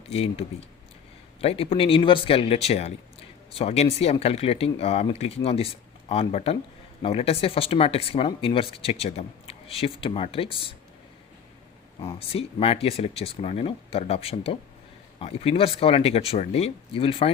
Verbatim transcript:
A into B, right? ఇప్పుడు నేను inverse calculate చేయాలి. So again see I'm calculating, I'm clicking on this on button. Now let us say first మ్యాట్రిక్స్కి మనం inverse check చేద్దాం. Shift matrix C mat ఏ select చేసుకున్నాను నేను third ఆప్షన్తో. ఇప్పుడు inverse కావాలంటే ఇక్కడ చూడండి, యూ విల్ ఫైండ్